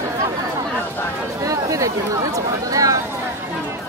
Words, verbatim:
可以在就是这种的呀。